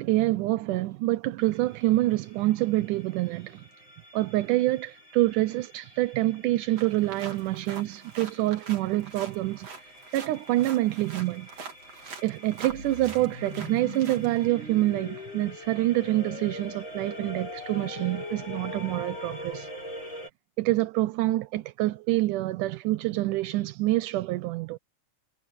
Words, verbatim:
A I warfare, but to preserve human responsibility within it. Or better yet, to resist the temptation to rely on machines to solve moral problems that are fundamentally human. If ethics is about recognizing the value of human life, then surrendering decisions of life and death to machine is not a moral progress. It is a profound ethical failure that future generations may struggle to undo.